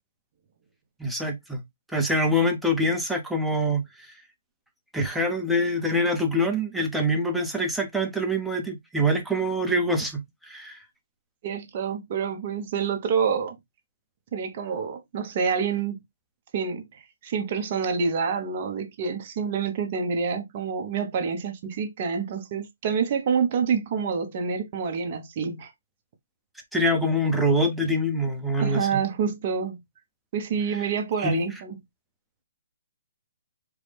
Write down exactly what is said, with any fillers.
exacto. Pero si en algún momento piensas como dejar de tener a tu clon, él también va a pensar exactamente lo mismo de ti. Igual es como riesgoso. Cierto, pero pues el otro sería como, no sé, alguien sin, sin personalidad, ¿no? De que él simplemente tendría como mi apariencia física, entonces también sería como un tanto incómodo tener como alguien así. Sería como un robot de ti mismo, como algo así. Ajá, justo. Pues sí, me iría por Y alguien con...